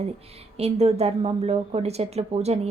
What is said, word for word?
హిందూ ధర్మంలో కొన్ని చెట్లు పూజనీయ